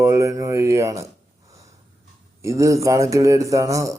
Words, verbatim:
Online വഴിയാണ്. ഇത് കണക്കിലെടുത്താണ്